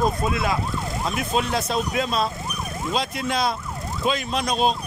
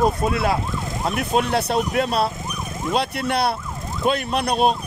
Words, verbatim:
folila ami folila saw bema watina koy manogo